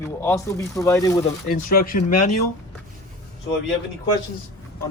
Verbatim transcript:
You will also be provided with an instruction manual. So if you have any questions